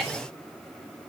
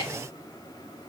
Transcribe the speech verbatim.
(no speech)